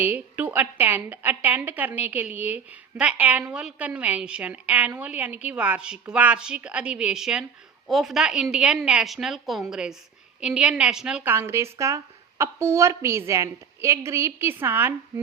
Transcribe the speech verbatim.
To attend, attend करने के लिए द एनुअल कन्वेंशन, एनुअल यानी कि वार्षिक, वार्षिक अधिवेशन of the Indian national Congress, Indian national Congress का। अ पुअर पीजेंट, एक गरीब किसान